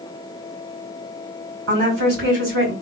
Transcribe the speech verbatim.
on that first page was written,